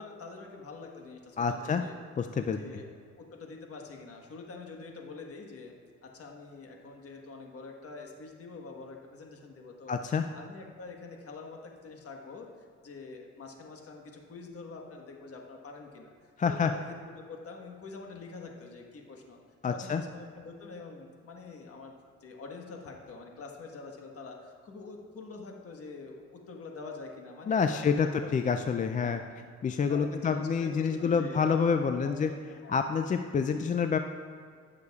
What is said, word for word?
তাদেরও কি ভালো লাগতো জিনিসটা ছোটবেলায় আচ্ছা, যে, বুঝতে যে পেরেছি। উত্তরটা দিতে পারছি কিনা। শুরুতে আমি যদিও এটা বলে দেই যে, আচ্ছা আমি এখন যেহেতু অনেক বড় একটা স্পিচ দিব বা বড় একটা প্রেজেন্টেশন দিব। তো আচ্ছা। আমি একটা এখানে খেলার মতো একটা জিনিস রাখবো যে, মাঝখানে, মাঝখানে আমি কিছু কুইজ ধরবো আপনারা দেখবো যে আপনারা পারেন কিনা। তো আমি এরকমটা করতাম। কুইজের মধ্যে লিখা থাকতো যে কি প্রশ্ন। তো আমি আচ্ছা। মাঝখানে একটা বলতাম এবং মানে আমার যে অডিয়েন্সটা থাকতো মানে ক্লাসমেট যারা ছিল তারা খুবই উৎফুল্ল থাকতো যে উত্তরগুলো দেওয়া যায় কিনা। মানে না সেটা তো ঠিক আসলে হ্যাঁ, বিষয়গুলো তাদেরকে কিন্তু জিজ্ঞেস আপনি করে প্রশ্ন জিনিসগুলো করলে ভালোভাবে বললেন যে, আপনি যে প্রেজেন্টেশন এর ব্যাপ